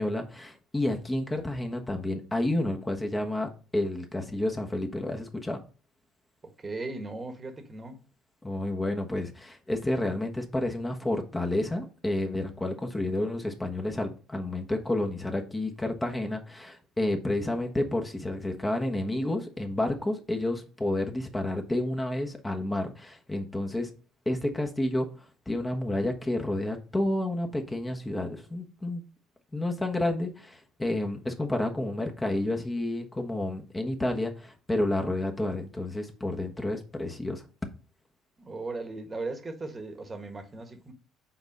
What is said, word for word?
española. Y aquí en Cartagena también hay uno, el cual se llama el Castillo de San Felipe. ¿Lo has escuchado? Ok, no, fíjate que no. Muy bueno, pues este realmente es, parece una fortaleza eh, de la cual construyeron los españoles al, al momento de colonizar aquí Cartagena, eh, precisamente por si se acercaban enemigos en barcos, ellos poder disparar de una vez al mar. Entonces, este castillo tiene una muralla que rodea toda una pequeña ciudad. Es un- un- no es tan grande, em, es comparado con un mercadillo así como en Italia, pero la rodea toda. Entonces, por dentro es preciosa. Órale, la verdad es que esta se, o sea, me imagino así como